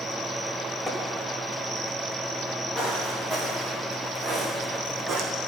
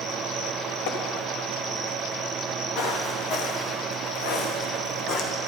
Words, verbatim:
(no speech)